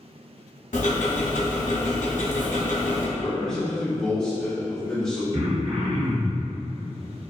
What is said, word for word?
Representative Volstead of Minnesota.